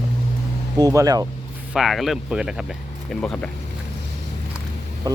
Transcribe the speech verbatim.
ปูมาแล้วฝาก็เริ่มเปิดแล้วครับเนี่ยเห็นบ่ครับเนี่ย